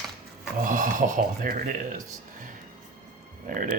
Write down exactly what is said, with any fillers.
Oh, there it is. There it